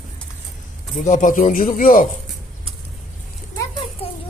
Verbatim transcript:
Burada patronculuk yok. Ne patronculuk?